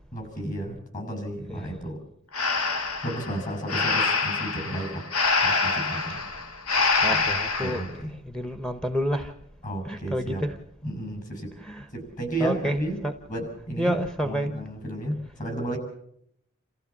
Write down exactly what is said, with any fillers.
Oke, iya, nonton sih, wah itu bagus banget, salah satu series M C U terbaik lah harus wajib nonton. Oke, aku Oke oke ini dulu, nonton dulu lah oke kalau siap. gitu. Mm-mm, sip sip sip. Thank you ya Oke, Alfi sa- buat ininya yuk uh, sampai tentang filmnya. Sampai ketemu lagi.